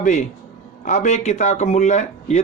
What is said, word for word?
अभी अब एक किताब का मूल्य ये